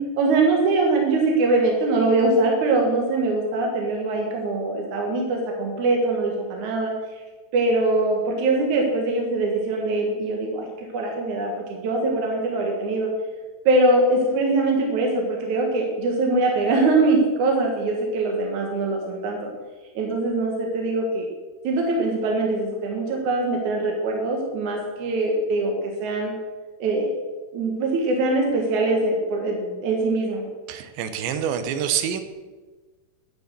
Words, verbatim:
O sea, no sé, o sea, yo sé que obviamente no lo voy a usar, pero no sé, me gustaba tenerlo ahí como está bonito, está completo, no le falta nada, pero porque yo sé que después ellos se deshicieron de él y yo digo: "Ay, qué coraje me da", porque yo seguramente lo habría tenido, pero es precisamente por eso, porque digo que yo soy muy apegada a mis cosas y yo sé que los demás no lo son tanto. Entonces, no sé, te digo que siento que principalmente es eso, que muchas cosas me traen recuerdos más que, te digo, que sean, eh, pues sí, que sean especiales, eh, por en en sí mismo. Entiendo, entiendo, sí.